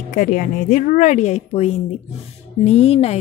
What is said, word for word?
Curry అనేది ready అయిపోయింది. నేనైతే